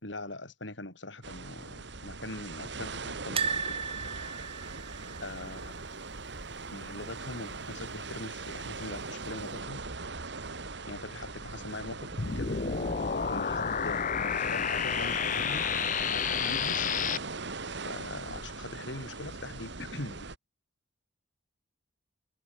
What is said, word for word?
لا لا اسبانيا كانوا بصراحه كانوا مكان من اكثر الحاجات اللي كده. آه، لغتها من ناس كتير مش مش بيعرفوش يتكلموا لغتها. يعني كان حد كان حصل معايا موقف قبل كده ان حد كان حاجه وانا فاهمها وما يفهمهاش، فعشان خاطر يحل لي المشكله في تحديد